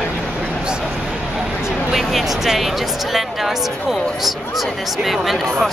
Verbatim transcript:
We're here today just to lend our support to this movement across